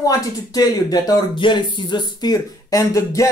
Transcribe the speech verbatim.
I wanted to tell you that our galaxy is a sphere and the galaxy